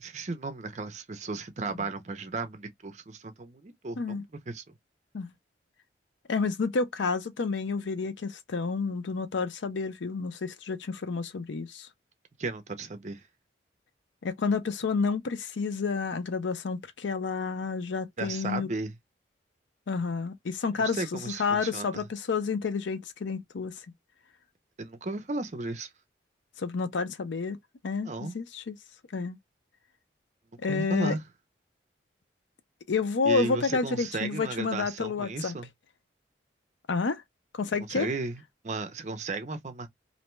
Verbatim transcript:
Esqueci o nome daquelas pessoas que trabalham para ajudar, monitor, sustentam um monitor, não um É. professor. É, mas no teu caso também eu veria a questão do notório saber, viu? Não sei se tu já te informou sobre isso. O que é notório saber? É quando a pessoa não precisa a graduação porque ela já Já tem. o- sabe? Aham. E são Não sei como casos isso raros só para funciona. pessoas inteligentes que nem tu, assim. Eu nunca ouvi falar sobre isso. Sobre o notório saber, é, Não, existe isso. É. nunca ouvi É, falar. eu E vou, eu aí vou você pegar direitinho, consegue vou uma te mandar graduação pelo com isso? WhatsApp. Ah? Você Consegue o quê? consegue uma, você consegue uma forma